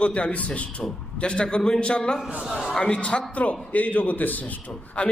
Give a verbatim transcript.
জগতে আমি শ্রেষ্ঠ, চেষ্টা করবো ইনশাআল্লাহ। আমি ছাত্র, এই জগতে শ্রেষ্ঠ। আমি